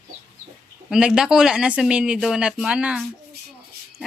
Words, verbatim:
Nagdakula na sa mini donut mo, ana.